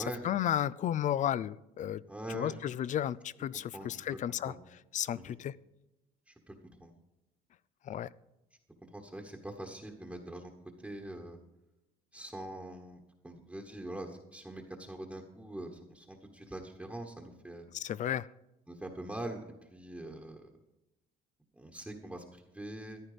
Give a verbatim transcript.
Ça fait Ouais, quand même un coup au moral, heu, ouais, tu vois ce ouais, que je veux dire? Un petit peu je de se comprends, je frustrer peux comme ça, comprendre. s'amputer. Je peux comprendre. Ouais, Je peux comprendre. C'est vrai que c'est pas facile de mettre de l'argent de côté, heu, sans comme vous avez dit, voilà, si on met quatre cents euros d'un coup, heu, on sent tout de suite la différence, ça nous fait c'est vrai. ça nous fait un peu mal et puis, heu, on sait qu'on va se priver.